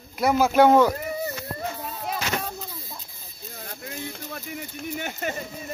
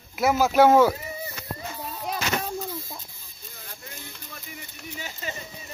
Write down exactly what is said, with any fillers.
Klem klem